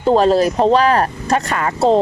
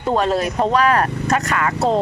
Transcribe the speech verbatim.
ตัวเลยเพราะว่าถ้าขาโก